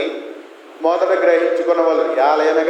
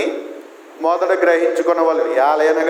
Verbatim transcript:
మొదట గ్రహించుకున్న వాళ్ళు ఏలైనగా